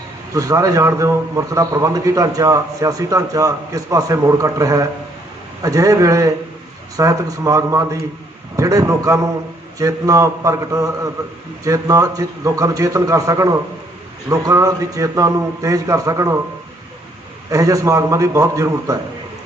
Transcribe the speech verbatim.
ਤੁਸੀਂ ਸਾਰੇ ਜਾਣਦੇ ਹੋ ਮੁਲਕ ਦਾ ਪ੍ਰਬੰਧਕੀ ਢਾਂਚਾ, ਸਿਆਸੀ ਢਾਂਚਾ ਕਿਸ ਪਾਸੇ ਮੋੜ ਕੱਟ ਰਿਹਾ ਹੈ। ਅਜਿਹੇ ਵੇਲੇ ਸਾਹਿਤਕ ਸਮਾਗਮਾਂ ਦੀ ਜਿਹੜੇ ਲੋਕਾਂ ਨੂੰ ਚੇਤਨਾ ਪ੍ਰਗਟ ਚੇਤਨਾ ਲੋਕਾਂ ਨੂੰ ਚੇਤਨ ਕਰ ਸਕਣ, ਲੋਕਾਂ ਦੀ ਚੇਤਨਾ ਨੂੰ ਤੇਜ਼ ਕਰ ਸਕਣ, ਇਹੋ ਜਿਹੇ ਸਮਾਗਮਾਂ ਦੀ ਬਹੁਤ ਜ਼ਰੂਰਤ ਹੈ।